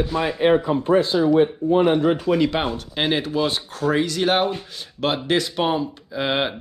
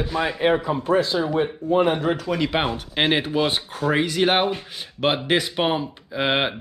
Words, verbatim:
my air compressor with one hundred twenty pounds, and it was crazy loud, but this pump uh,